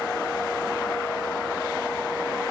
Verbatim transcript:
(no speech)